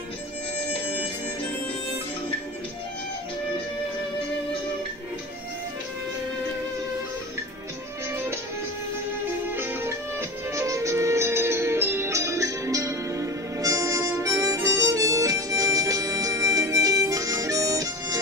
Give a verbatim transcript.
(no speech)